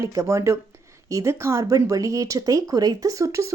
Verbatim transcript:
அளிக்க வேண்டும். இது கார்பன் வெளியேற்றத்தை குறைத்து சுற்றுச்சூழல்